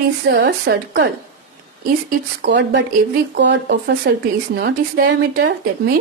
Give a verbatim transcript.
is a circle is its chord, but every chord of a circle is not its diameter. That means